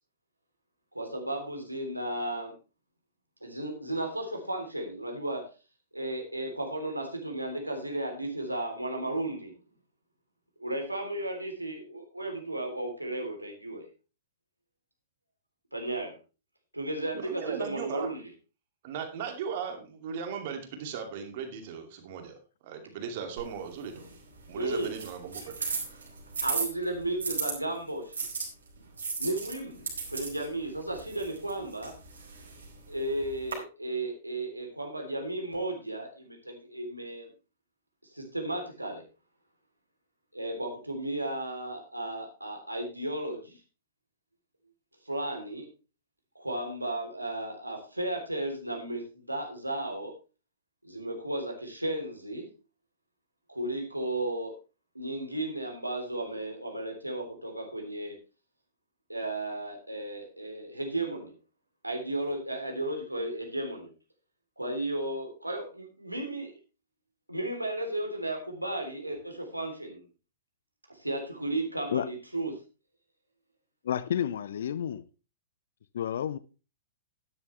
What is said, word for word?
kwa sababu zina zina social functions. Unajua eh, eh, kwa mfano na sisi tungeandika zile hadithi za Mwanamarundi. Unaifahamu hiyo hadithi? Wewe mtu wa, wa Ukelewe utaijua hiyo. Panyayo. Tungeziandika zile za Mwanamarundi. Na najua Liang'ombe alitupitisha hapa in great detail siku moja. Alitupitisha somo zuri tu. Muulize Benito anakumbuka. Au zile mythi za Gambosh. Ni muhimu kwenye jamii. Sasa shida ni kwamba e, e, e, e, kwamba jamii moja ime, ime systematically e, kwa kutumia uh, uh, ideology fulani kwamba uh, uh, fairy tales na myth zao zimekuwa za kishenzi kuliko nyingine ambazo wame, wameletewa kutoka kwenye uh, eh, eh, hegemony, ideolo ideological hegemony. Kwa hiyo kwa hiyo mimi mimi maelezo yote nayakubali as social function, siyachukulii kama ni truth. Lakini mwalimu, tusiwalaumu